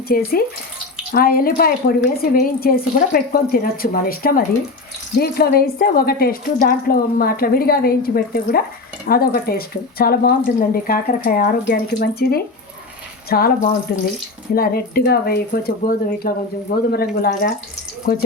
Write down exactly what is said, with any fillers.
చేసి ఆ ఎల్లిపాయ పొడి వేసి వేయించేసి కూడా పెట్టుకొని తినొచ్చు, మన ఇష్టం అది. దీంట్లో వేయిస్తే ఒక టేస్ట్, దాంట్లో అట్లా విడిగా వేయించి పెడితే కూడా అదొక టేస్ట్. చాలా బాగుంటుందండి కాకరకాయ, ఆరోగ్యానికి మంచిది, చాలా బాగుంటుంది. ఇలా రెడ్గా వేయి కొంచెం గోధుమ ఇట్లా కొంచెం గోధుమ రంగులాగా కొంచెం